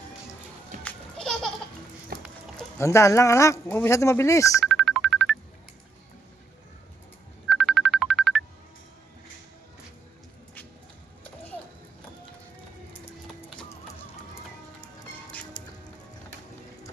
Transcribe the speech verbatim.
Tandaan lang anak, huwag masyado mabilis.